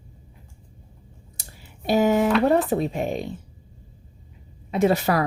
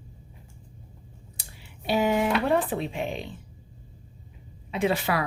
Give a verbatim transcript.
And what else did we pay? I did Affirm.